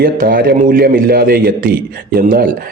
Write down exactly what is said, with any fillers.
താരമൂല്യമില്ലാതെ എത്തി. എന്നാൽ